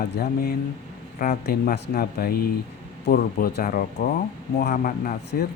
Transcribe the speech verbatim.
Jamin, Raden Mas Ngabahi Purbocaraka, Muhammad Natsir,